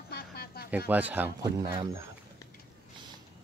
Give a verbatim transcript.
เรียกว่าช้างพ่นน้ำนะครับ